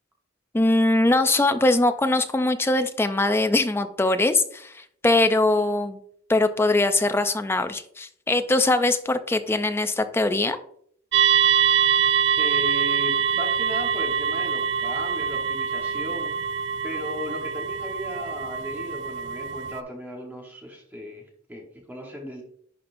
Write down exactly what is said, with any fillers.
Mm, No so- pues no conozco mucho del tema de, de motores, pero, pero podría ser razonable. Eh, ¿tú sabes por qué tienen esta teoría? Eh, más que nada por el tema de los cambios, la optimización, pero lo que también había leído, bueno, me habían comentado también algunos este, que, que conocen del